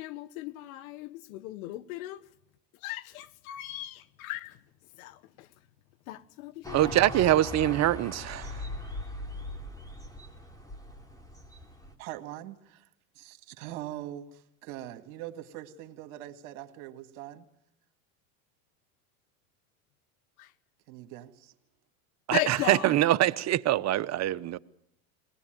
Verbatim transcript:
Hamilton vibes with a little bit of Black history. Ah, so that's what I'll be. Oh, Jackie, how was The Inheritance? Part one, so good. You know the first thing though that I said after it was done? What? Can you guess? I, I have no idea. I, I have no.